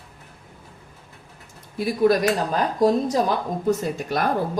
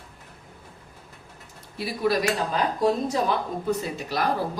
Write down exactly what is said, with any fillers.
இது கூடவே நம்ம கொஞ்சமா உப்பு சேர்த்துக்கலாம். ரொம்ப